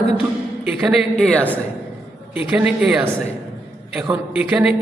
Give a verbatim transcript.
কিন্তু এখানে এ আছে, এখানে এ আছে, এখন এখানে